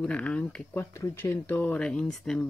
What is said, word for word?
dura anche quattrocento ore in stand